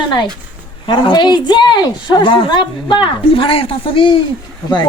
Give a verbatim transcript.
নাই এই যে শ্বশুর আব্বা কি ভাড়া এত সবই ভাই